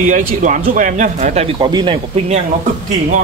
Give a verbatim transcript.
Thì anh chị đoán giúp em nhé. Đấy, tại vì quả pin này của Ping Leng nó cực kỳ ngon.